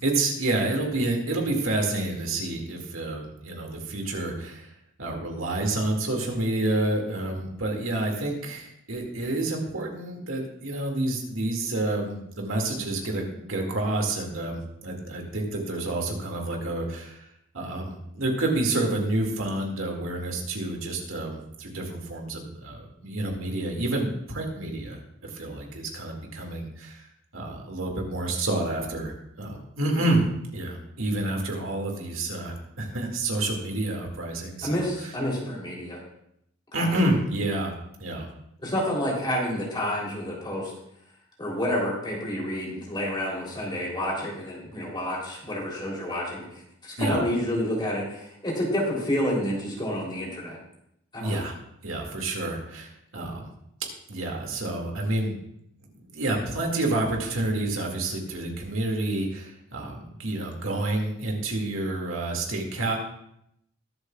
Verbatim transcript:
It's yeah, it'll be it'll be fascinating to see if, uh, you know, the future, uh, relies on social media, um, but, yeah, I think it it is important that, you know, these these, um the messages get a get across, and, um, I I think that there's also kind of like a, um there could be sort of a newfound awareness to just, um, through different forms of, uh, you know, media, even print media, I feel like is kind of becoming, uh, a little bit more sought after, um, yeah, even after all of these, uh, social media I uprisings. miss I miss print media. Yeah, yeah. There's nothing like having the Times or the Post or whatever paper you read, lay around on a Sunday, watch it, and then, you know, watch whatever shows you're watching. Just kinda Yeah. leisurely look at it. It's a different feeling than just going on the internet. Yeah, Um yeah, for sure. Um, yeah, so, I mean, yeah, plenty of opportunities, obviously, through the community, um, you know, going into your, uh, state cap